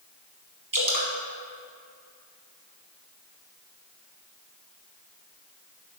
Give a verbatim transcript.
(no speech)